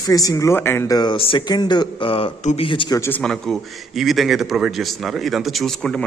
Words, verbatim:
Facing లో and second two BHK వచ్చేసి మనకు ఈ విధంగా అయితే ప్రొవైడ్ చేస్తున్నారు. ఇదంతా చూసుకుంటే